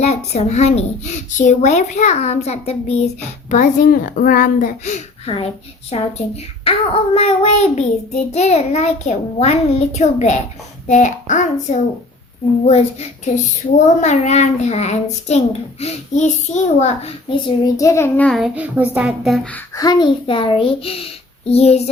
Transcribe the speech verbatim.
Like some honey. She waved her arms at the bees buzzing around the hive, shouting, "Out of my way, bees!" They didn't like it one little bit. Their answer was to swarm around her and sting her. You see, what Misery didn't know was that the honey fairy used